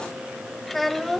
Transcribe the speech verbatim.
Halo